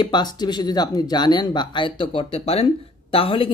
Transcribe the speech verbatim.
এই পাঁচটি বিষয় যদি আপনি জানেন বা আয়ত্ত করতে পারেন তাহলে